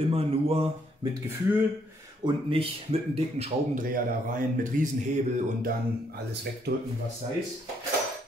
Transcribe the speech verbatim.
immer nur mit Gefühl und nicht mit einem dicken Schraubendreher da rein, mit Riesenhebel und dann alles wegdrücken, was da ist.